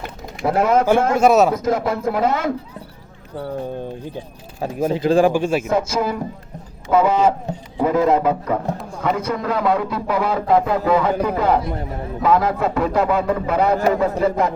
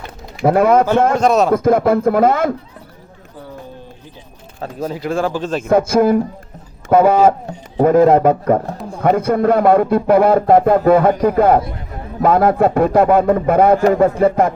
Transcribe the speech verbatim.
धन्यवाद. कुस्तीला पंच म्हणाल इकडे जरा बघत जाईल. सचिन पवार वडेरा बक्कर, हरिश्चंद्र मारुती पवार तात्या गोहाटीकर मानाचा फेटा बांधून बराच वेळ बसले.